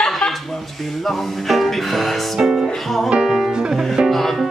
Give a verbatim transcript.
And it won't be long before I smoke home.